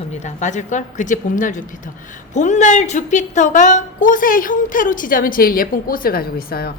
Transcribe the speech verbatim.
주피터입니다. 맞을걸? 그치, 봄날 주피터. 봄날 주피터가 꽃의 형태로 치자면 제일 예쁜 꽃을 가지고 있어요.